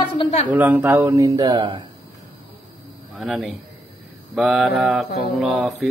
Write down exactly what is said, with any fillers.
Sebentar. Ulang tahun Ninda. Mana nih? Barakallahu fi